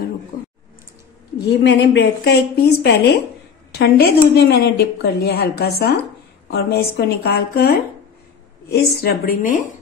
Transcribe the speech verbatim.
रुको, ये मैंने ब्रेड का एक पीस पहले ठंडे दूध में मैंने डिप कर लिया हल्का सा, और मैं इसको निकाल कर इस रबड़ी में